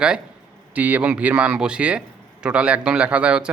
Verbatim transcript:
জায়গায় টি এবং ভির মান বসিয়ে টোটাল একদম লেখা যায় হচ্ছে